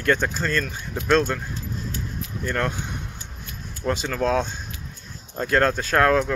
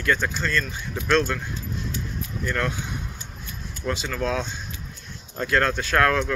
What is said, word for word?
get to clean the building, you know, once in a while. I get out the shower,